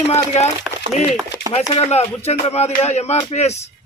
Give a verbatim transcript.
Madiga మీ మైసగల్ల బుచ్చంద్ర Madiga MRPS